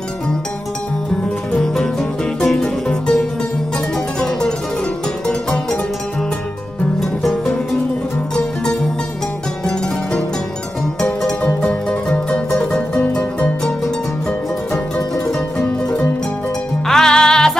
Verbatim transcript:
(no speech)